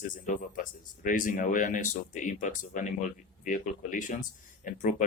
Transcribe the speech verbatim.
and overpasses, raising awareness of the impacts of animal vehicle collisions and proper